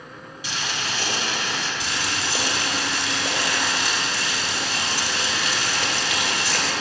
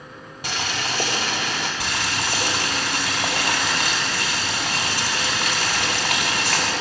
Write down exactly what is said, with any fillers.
(no speech)